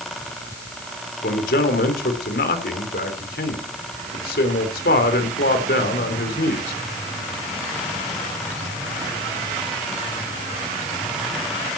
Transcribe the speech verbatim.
When the gentleman took to knocking, back he came, the same old Spot, and flopped down on his knees.